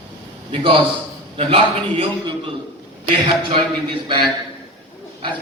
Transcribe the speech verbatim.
because there are not many young people, they have joined in this band.